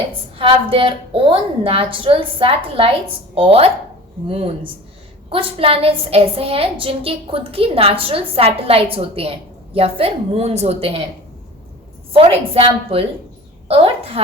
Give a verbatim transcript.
have their own natural satellites or moons. कुछ planets ऐसे हैं जिनकी खुद की नेचुरल सैटेलाइट्स होते हैं या फिर मून्स होते हैं. For example, earth